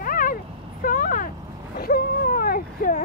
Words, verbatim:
Dad, stop! Come on!